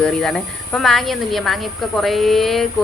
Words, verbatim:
കയറിയതാണ്. അപ്പം മാങ്ങയൊന്നുമില്ല, മാങ്ങയൊക്കെ കുറേ